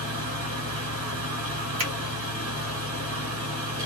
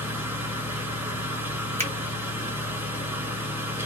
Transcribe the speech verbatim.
(no speech)